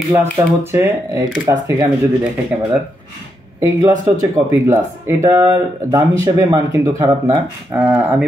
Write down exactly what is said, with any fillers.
এই গ্লাসটা হচ্ছে একটু কাছ থেকে আমি যদি দেখাই ক্যামেরার, এই গ্লাসটা হচ্ছে কপি গ্লাস। এটার দাম হিসেবে মান কিন্তু খারাপ না। আমি